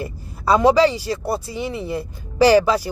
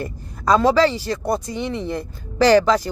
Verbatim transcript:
àmọ́ bẹ́yìn ṣe kọ́ ti yín nìyẹn bẹ́ẹ̀ bá ṣe